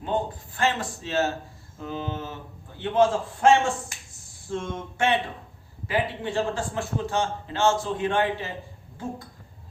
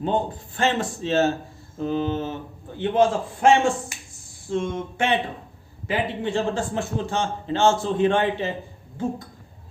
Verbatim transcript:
more famous, yeah, uh, he was a famous uh, painter. Painting में जबरदस्त मशहूर था, and also he write a book